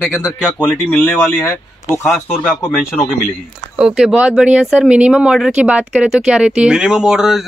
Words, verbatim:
के अंदर क्या क्वालिटी मिलने वाली है वो खास तौर पे आपको मेंशन होकर मिलेगी। ओके, बहुत बढ़िया सर। मिनिमम ऑर्डर की बात करें तो क्या रहती है? Minimum order